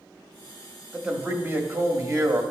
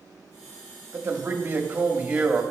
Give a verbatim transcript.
Let them bring me a comb here or